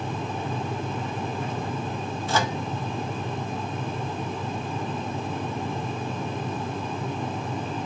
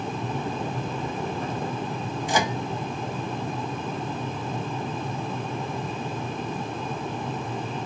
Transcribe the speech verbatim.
(no speech)